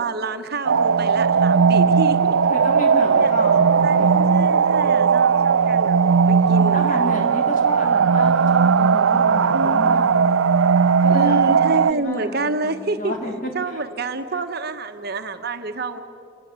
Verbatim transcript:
อ่าร้านข้าวคือไปละสามสี่ที่ คือต้องมีเผื่อไว้ก่อน ใช่ใช่ใช่อะชอบชอบการแบบไปกินอาหารเหนือนี่ก็ชอบอาหารมากชอบเป็นคนชอบอาหารเหนือมากก็อืเลยมใช่ใช่เหมือนกันเลย ย้อน ชอบเหมือนกันชอบทั้งอาหารเหนืออาหารใต้คือชอบ